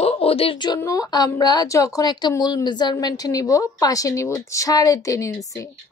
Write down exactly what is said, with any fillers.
ওদের জন্য আমরা যখন একটা মূল মেজারমেন্ট নিব পাশে নিব সাড়ে তিন ইঞ্চি